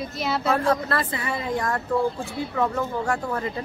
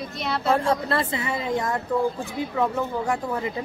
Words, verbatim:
क्योंकि यहाँ पे और अपना शहर है यार, तो कुछ भी प्रॉब्लम होगा तो वहाँ रिटर्न